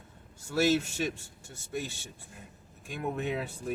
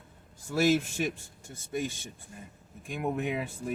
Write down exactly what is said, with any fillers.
Slave ships to spaceships, man. We came over here in slave